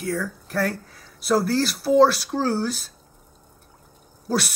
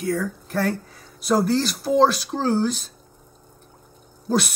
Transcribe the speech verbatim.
here, okay? So these four screws were